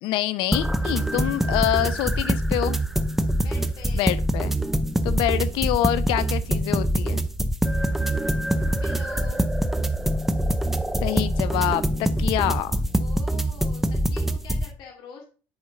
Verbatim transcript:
नहीं नहीं, तुम आ, सोती किस पे हो? बेड पे। बेड पे। तो बेड की और क्या क्या चीजें होती है? सही जवाब, तकिया।